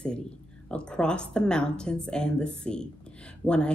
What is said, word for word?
city, across the mountains and the sea. When I